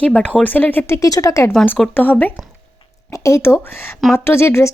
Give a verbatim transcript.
কি, বাট হোলসেলের ক্ষেত্রে কিছু টাকা অ্যাডভান্স করতে হবে। এই তো মাত্র যে ড্রেস